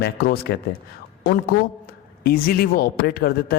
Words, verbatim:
macros कहते हैं, उनको ईजिली वो ऑपरेट कर देता है